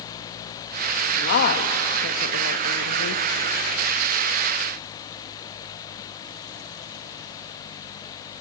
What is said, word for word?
Right. Don't get the right word in.